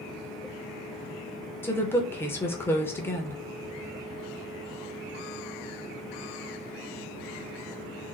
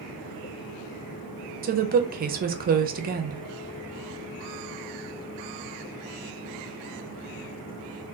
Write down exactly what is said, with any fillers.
So the bookcase was closed again.